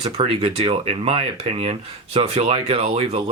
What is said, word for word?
It's a pretty good deal in my opinion. So if you like it, I'll leave a link.